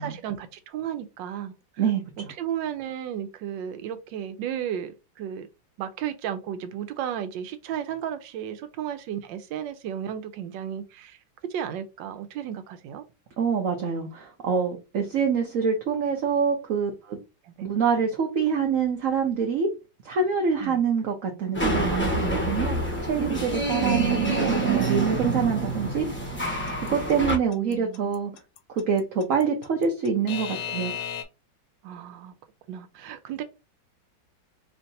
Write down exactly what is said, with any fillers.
십사 시간 같이 통하니까 네 그쵸. 어떻게 보면은 그 이렇게 늘 그 막혀 있지 않고 이제 모두가 이제 시차에 상관없이 소통할 수 있는 SNS의 영향도 굉장히 크지 않을까 어떻게 생각하세요? 어 맞아요. 어 SNS를 통해서 그 네네. 문화를 소비하는 사람들이 참여를 네. 하는 것 같다는 생각이 많이 들거든요. 챌린지를 따라한다든지 생산한다든지 그것 때문에 오히려 더 그게 더 빨리 퍼질 수 있는 것 같아요. 아 그렇구나. 근데